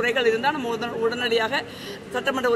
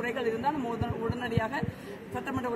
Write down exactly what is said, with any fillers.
குறைகள் இருந்தால் நம்ம உடனடியாக சட்டமன்ற